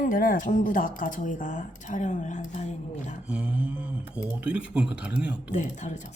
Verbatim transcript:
사진들은 전부 다 아까 저희가 촬영을 한 사진입니다. 음, 오, 또 이렇게 보니까 다르네요. 또. 네, 다르죠.